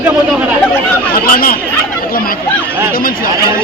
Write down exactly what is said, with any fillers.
అట్లా అట్లా మంచి